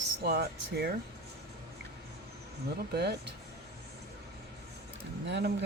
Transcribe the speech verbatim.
slots here a little bit, and then I'm going